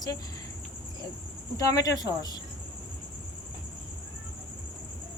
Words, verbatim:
হচ্ছে tomato sauce.